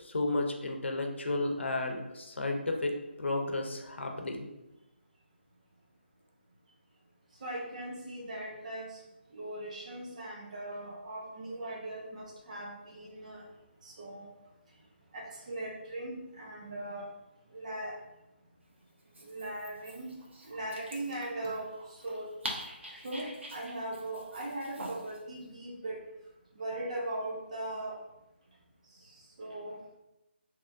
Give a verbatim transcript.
So much intellectual and scientific progress happening. So I can see that the explorations and uh, of new ideas must have been uh, so accelerating and uh, la- laring, larrating and uh, so so I have uh, I had probably be bit worried about the so